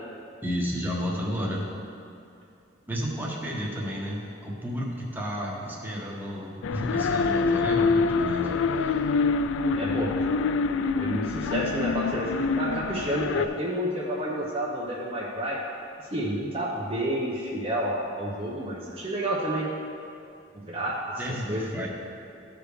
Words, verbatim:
Isso, já volta agora. Mas não pode perder também, né? O público que tá esperando esse eliminatório é muito grande. É bom. Foi muito sucesso, né? Você tá caprichando. Tem um que vai lançar no Devil May Cry. Sim, não tá bem fiel ao jogo, mas achei legal também. O gráfico, essas coisas, vai.